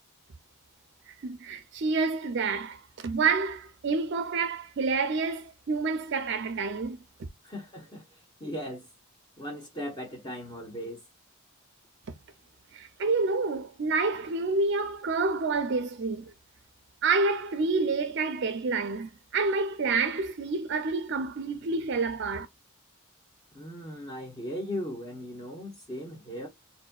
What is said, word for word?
Cheers to that. One imperfect, hilarious human step at a time. Yes, one step at a time always. And you know, life threw me a curveball this week. I had three late night deadlines, and my plan to sleep early completely fell apart. Hmm, I hear you, and you know, same here.